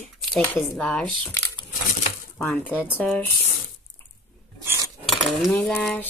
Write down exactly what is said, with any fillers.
sekizler, vantilatör, düğmeler,